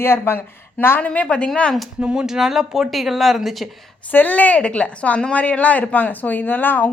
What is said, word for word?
இருப்பாங்க. நானுமே பார்த்திங்கன்னா இந்த மூன்று நாளில் போட்டிகள்லாம் இருந்துச்சு, செல்லே எடுக்கல. ஸோ அந்த மாதிரியெல்லாம் இருப்பாங்க. ஸோ இதெல்லாம் அவங்க